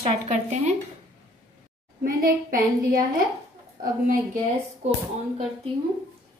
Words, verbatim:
Start करते हैं। मैंने एक पैन लिया है, अब मैं गैस को ऑन करती हूँ